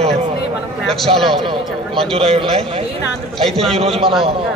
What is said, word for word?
లక్షలు మంజూరై ఉన్నాయి. అయితే ఈ రోజు మనం